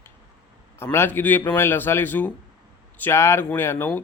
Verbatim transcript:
હમણાં જ કીધું એ પ્રમાણે લસા લઈશું. ચાર ગુણ્યા નવ